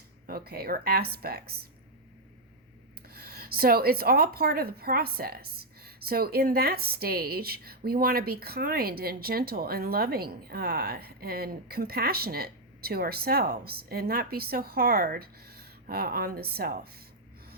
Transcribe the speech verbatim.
okay, or aspects. So it's all part of the process. So in that stage, we want to be kind and gentle and loving uh, and compassionate to ourselves and not be so hard uh, on the self.